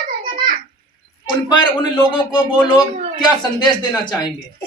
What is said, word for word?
उन पर उन लोगों को वो लोग क्या संदेश देना चाहेंगे?